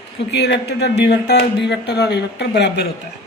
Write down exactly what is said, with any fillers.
क्योंकि electric dot B vector B vector और ए vector बराबर होता है।